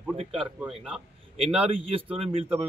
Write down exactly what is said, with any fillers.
పూర్తి కార్యక్రమం అయినా ఎన్ఆర్ఈజీఎస్తోనే మిగతా